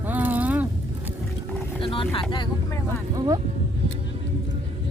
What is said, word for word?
จะนอนหาได้ก็ไม่ได้ว่า